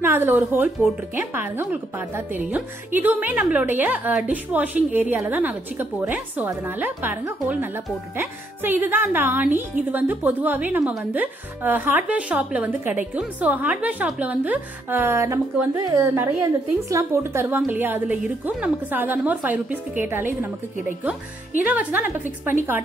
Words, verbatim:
நான் அதுல ஒரு ஹோல் போட்டிருக்கேன் பாருங்க, உங்களுக்கு பார்த்தா தெரியும். இதுவுமே நம்மளுடைய டிஷ் வாஷிங் ஏரியால தான் நான் வச்சுக்க போறேன். சோ அதனால பாருங்க ஹோல் நல்லா போட்டுட்டேன். சோ இதுதான் அந்த ஆணி. இது வந்து பொதுவாவே நம்ம வந்து ஹார்ட்வேர் ஷாப்ல வந்து கிடைக்கும். சோ ஹார்ட்வேர் ஷாப்ல வந்து நமக்கு வந்து நிறைய இந்த திங்ஸ் எல்லாம் போட்டு தருவாங்க இல்லையா, அதுல இருக்கும். நமக்கு சாதாரணமா ஒரு ஃபைவ் ருபீஸ்க்கு கேட்டாலே இது நமக்கு கிடைக்கும். இதை வச்சுதான் நான் இப்ப பிக்ஸ் பண்ணி காட்டுறேன்.